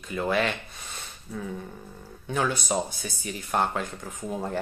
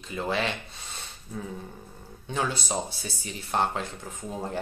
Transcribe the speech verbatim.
Chloé, mm, non lo so se si rifà qualche profumo magari